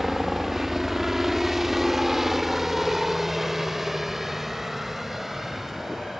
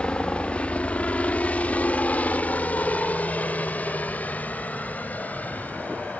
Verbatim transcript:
(no speech)